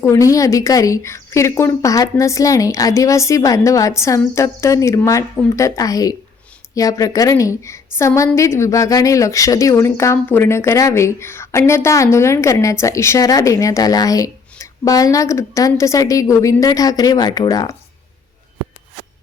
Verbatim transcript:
कोणीही अधिकारी फिरकून पाहत नसल्याने आदिवासी बांधवात संतप्त निर्माण उमटत आहे. या प्रकरणी संबंधित विभागाने लक्ष देऊन काम पूर्ण करावे, अन्यथा आंदोलन करण्याचा इशारा देण्यात आला आहे. बालनाग वृत्तांतसाठी गोविंद ठाकरे, वाठोडा.